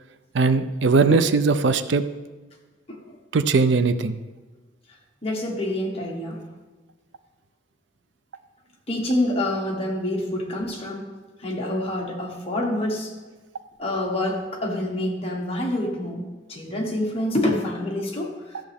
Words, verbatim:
And awareness is the first step to change anything. That's a brilliant idea. Teaching uh, them where food comes from and how hard a farmer's uh, work will make them value it more. Children's influence their families too.